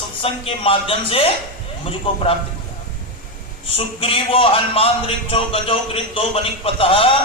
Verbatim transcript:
सत्संग के माध्यम से मुझको प्राप्त किया। सुग्रीवो हनुमान ऋक्षो गजो गृद्धो बनिक पतः